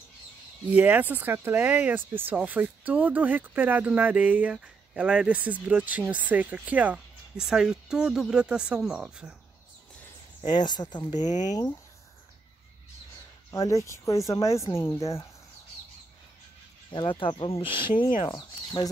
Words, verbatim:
E essas catleias, pessoal, foi tudo recuperado na areia. Ela era esses brotinhos secos aqui, ó. E saiu tudo brotação nova. Essa também. Olha que coisa mais linda. Ela tava murchinha, ó. Mas